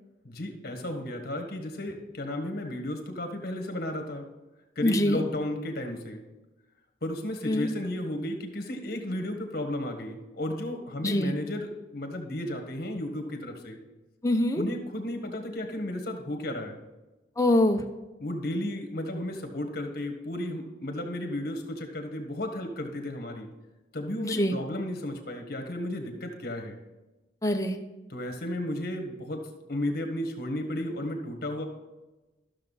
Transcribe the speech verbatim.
जी, ऐसा हो गया था कि जैसे क्या नाम है, मैं वीडियोज़ तो काफ़ी पहले से बना रहा था, करीब जी। लॉकडाउन के टाइम से। पर उसमें हुँ। सिचुएशन ये हो गई कि किसी एक वीडियो पे प्रॉब्लम आ गई और जो हमें जी। मैनेजर मतलब दिए जाते हैं यूट्यूब की तरफ से, हुँ, हुँ। उन्हें खुद नहीं पता था कि आखिर मेरे साथ हो क्या रहा है। ओह! वो डेली मतलब हमें सपोर्ट करते, पूरी हम मतलब मेरी वीडियोज़ को चेक करते, बहुत हेल्प करते थे हमारी। तभी वो मेरी जी। प्रॉब्लम नहीं समझ पाए कि आखिर मुझे दिक्कत क्या है। अरे! तो ऐसे में मुझे बहुत उम्मीदें अपनी छोड़नी पड़ी और मैं टूटा हुआ